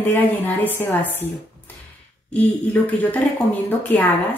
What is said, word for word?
a llenar ese vacío. Y, y lo que yo te recomiendo que hagas